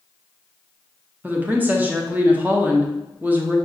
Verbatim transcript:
The Princess Jacqueline of Holland was